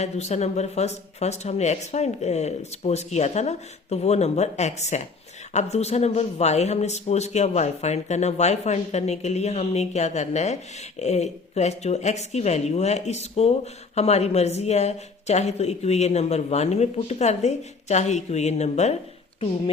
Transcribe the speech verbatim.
दूसरा number first first हमने x find suppose किया था ना, तो वो नंबर एक्स है। अब दूसरा नंबर वाई हमने सपोज किया वाई फाइंड करना। वाई फाइंड करने के लिए हमने क्या करना है, जो एक्स की वैल्यू है इसको हमारी मर्जी है, चाहे तो इक्वेशन नंबर वन में पुट कर दे, चाहे इक्वेशन नंबर टू में